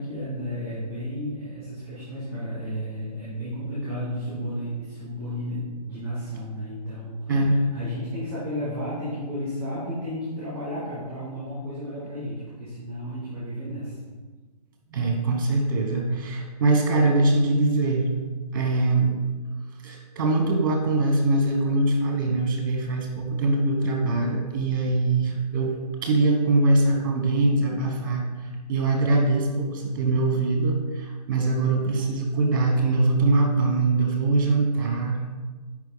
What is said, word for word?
Que é, é bem, essas questões, cara, é, é bem complicado de subordina- subordinação, né? Então, É, a gente tem que saber levar, tem que engolir sapo e tem que trabalhar, cara, para arrumar alguma coisa melhor pra gente, porque senão a gente vai viver nessa. é, com certeza. Mas, cara, deixa eu te dizer, é, tá muito boa a conversa, mas é como eu te falei, né? Eu cheguei faz pouco tempo do trabalho e aí eu queria conversar com alguém, desabafar. E eu agradeço por você ter me ouvido, mas agora eu preciso cuidar, que ainda vou tomar banho, ainda vou jantar.